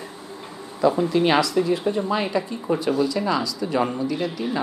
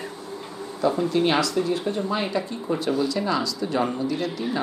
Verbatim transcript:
তখন তিনি আসতে জিজ্ঞেস করছে, মা এটা কী করছো? বলছে না, আজ তো জন্মদিনের দিন,